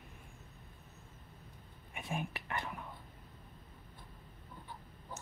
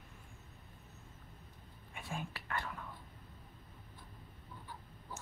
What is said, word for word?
I think. I don't know.